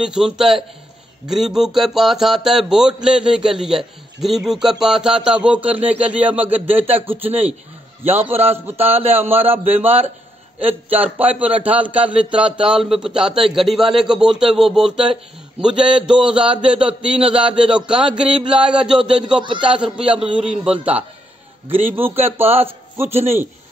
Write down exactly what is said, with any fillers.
सुनता है, गरीबों के पास आता है वोट लेने के लिए, गरीबों के पास आता वो करने के लिए, मगर देता कुछ नहीं। यहाँ पर अस्पताल है, हमारा बीमार एक चारपाई पर अठाल कर ले त्राल में पहुँचाता है, गड़ी वाले को बोलते है, वो बोलते है मुझे दो हजार दे दो, तीन हजार दे दो। कहाँ गरीब लाएगा जो दिन को पचास रुपया मजदूरी बनता। गरीबों के पास कुछ नहीं।